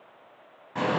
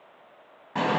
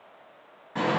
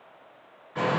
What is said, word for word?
(no speech)